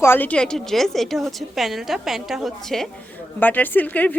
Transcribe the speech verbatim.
কোয়ালিটির একটা ড্রেস। এটা হচ্ছে প্যানেলটা, প্যান্টটা হচ্ছে বাটার সিল্কের